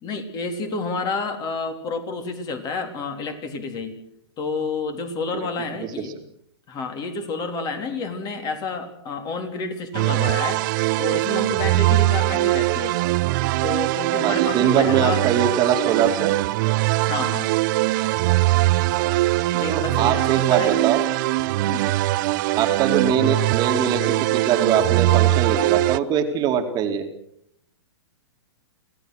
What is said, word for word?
नहीं, एसी तो हमारा प्रॉपर उसी से चलता है, इलेक्ट्रिसिटी से ही। तो जो सोलर वाला है ये, जैसे हाँ, ये जो सोलर वाला है ना, ये हमने ऐसा ऑन ग्रिड सिस्टम लगवाया है। तो इसमें हमको बैटरी की रिक्वायरमेंट नहीं रहती है। तो उसके बाद हम दिन भर में आपका ये चला सोलर से। हाँ हाँ, ये वाला सही आप एक बात बताओ, आपका जो मेन मेन इलेक्ट्रिसिटी का जो आपने फंक्शन लिखा था वो तो एक किलोवाट का ही है।